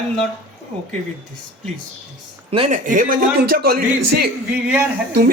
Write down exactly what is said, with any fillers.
I am not okay with this. Please, please. नाही नाही हे म्हणजे तुमच्या क्वालिटी तुम्ही